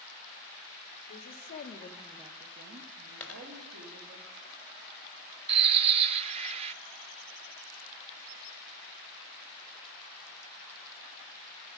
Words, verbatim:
You just said you would come back again. Why did you?